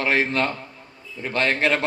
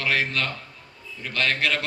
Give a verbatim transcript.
പറയുന്ന ഒരു ഭയങ്കര